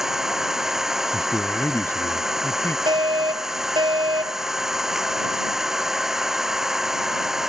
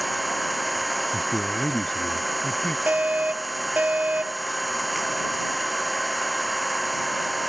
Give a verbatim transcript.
It's already severe.